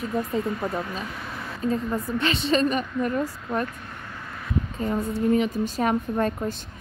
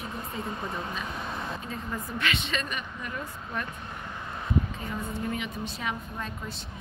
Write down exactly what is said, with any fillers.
Gosta i tym podobne. Idę chyba zobaczę na, na rozkład. Ok, mam za dwie minuty. Musiałam chyba jakoś